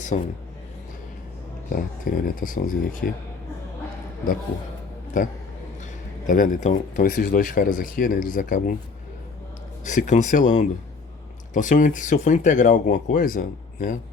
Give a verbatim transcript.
Tá? Tem a orientaçãozinha aqui da cor, tá? Tá vendo? Então, então esses dois caras aqui, né, eles acabam se cancelando. Então se eu, se eu for integrar alguma coisa, né,